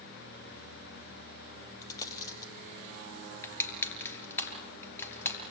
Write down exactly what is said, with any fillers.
(no speech)